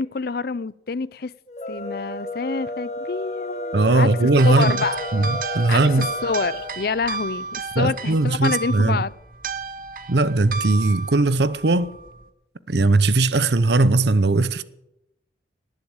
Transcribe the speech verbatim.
كل هرم والتاني تحس مسافة كبيرة، اه عكس هو الصور الهرم. بقى. عكس الهرم. الصور، يا لهوي لا الصور تحسهم خالص هما يا لازقين في اسطى يعني. بعض. لا ده انت كل خطوة يعني ما تشوفيش اخر الهرم اصلا لو وقفت